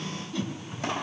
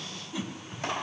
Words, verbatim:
(no speech)